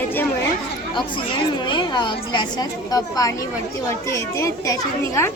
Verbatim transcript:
त्याच्यामुळे ऑक्सिजनमुळे ग्लासात पाणी वरती वरती येते, त्याच्याने का